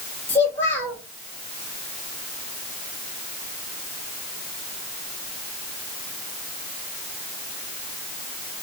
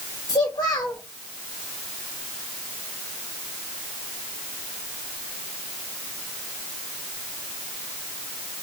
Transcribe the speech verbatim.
Igual.